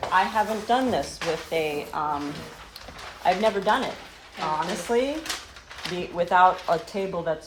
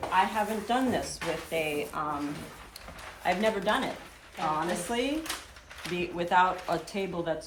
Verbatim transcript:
I haven't done this with a, um, I've never done it, honestly, be, without a table that's